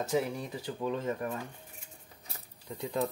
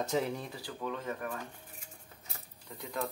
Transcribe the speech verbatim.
Aja ini tujuh puluh ya kawan. Jadi total